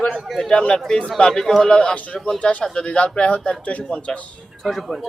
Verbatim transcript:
এটা আপনার piece barbecue হলো আটশো পঞ্চাশ, আর যদি জাল ফ্রাই হয় তাহলে ছয়শো পঞ্চাশ। ছয়শো পঞ্চাশ